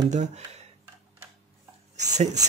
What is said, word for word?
se